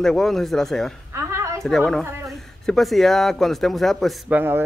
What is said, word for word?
De huevos no sé si se la hace llevar. Ajá, sería bueno. Sí, pues si ya cuando estemos allá, pues van a ver.